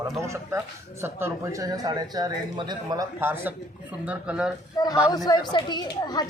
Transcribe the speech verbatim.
बघू शकता सत्तर रुपयाच्या ह्या साड्याच्या रेंजमध्ये तुम्हाला फारसं सुंदर कलर हाऊस वाईफसाठी हा